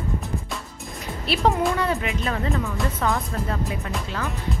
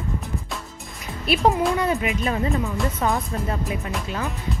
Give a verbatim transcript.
இப்போ மூணாவது பிரெட்ல வந்து நம்ம வந்து சாஸ் வந்து அப்ளை பண்ணிக்கலாம்.